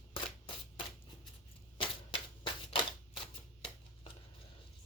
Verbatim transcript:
(no speech)